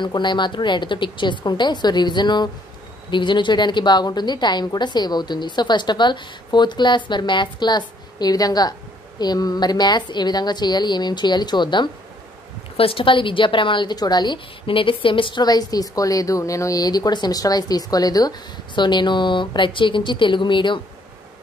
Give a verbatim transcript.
అనుకున్నాయి మాత్రం రెడ్తో టిక్ చేసుకుంటే so revision revision చేయడానికి బాగుంటుంది, టైం కూడా సేవ్ అవుతుంది. So first of all fourth class మరి మ్యాథ్స్ క్లాస్ ఏ విధంగా మరి మ్యాథ్స్ ఏ విధంగా చేయాలి, ఏమేమి చేయాలి చూద్దాం. ఫస్ట్ ఆఫ్ ఆల్ ఈ విద్యా ప్రమాణాలు అయితే చూడాలి. నేనైతే సెమిస్టర్ వైజ్ తీసుకోలేదు, నేను ఏది కూడా సెమిస్టర్ వైజ్ తీసుకోలేదు. సో నేను ప్రత్యేకించి తెలుగు మీడియం